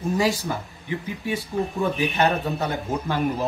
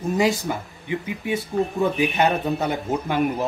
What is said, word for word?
उन्नाइस मा यो पीपीएस को कुरो देखाएर जनतालाई भोट माग्नु भयो।